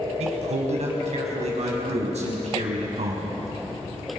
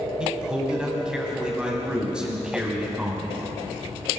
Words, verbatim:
He pulled it up carefully by the roots and carried it home.